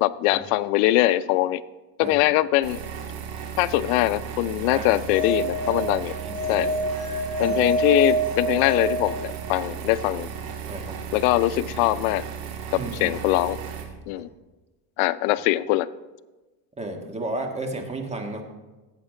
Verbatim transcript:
แบบอยากฟังไปเรื่อยๆของวงนี้ก็เพลงแรกก็เป็นห้าศูนย์ห้านะคุณน่าจะเคยได้ยินนะเพราะมันดังอยู่ใช่เป็นเพลงที่เป็นเพลงแรกเลยที่ผมฟังได้ฟังแล้วก็รู้สึกชอบมากกับเสียงคนร้องอืมอ่าอันดับสี่ของคุณล่ะเออจะบอกว่าเออเสียงเขามีพลังเนาะ